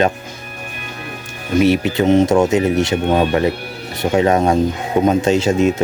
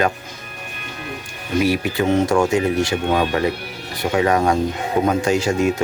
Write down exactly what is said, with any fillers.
umiipit yung throttle, hindi siya bumabalik. So kailangan pumantay siya dito.